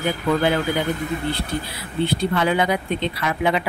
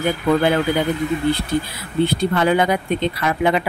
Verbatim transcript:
যাক ভোরবেলা উঠে দেখে যদি বৃষ্টি বৃষ্টি ভালো লাগার থেকে খারাপ লাগাটা